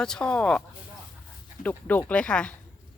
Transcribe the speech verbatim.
ช่อดุกๆเลยค่ะ